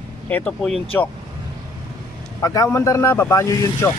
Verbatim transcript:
ito po yung choke. Pagka umandar na, baba nyo yung choke.